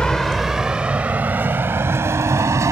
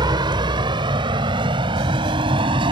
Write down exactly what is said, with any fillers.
(no speech)